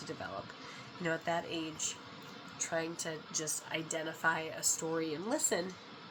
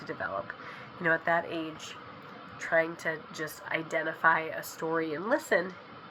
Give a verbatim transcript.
to develop. You know, at that age, trying to just identify a story and listen